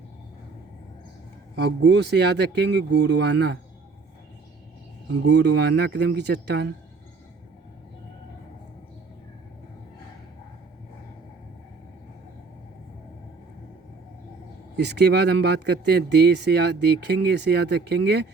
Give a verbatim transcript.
और गो से याद रखेंगे गोंडवाना, गोंडवाना क्रम की चट्टान। इसके बाद हम बात करते हैं दे से याद देखेंगे से याद रखेंगे